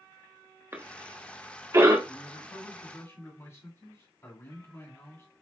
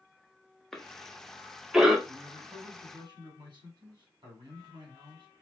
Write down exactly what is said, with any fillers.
As a total possession of my senses, I ran to my house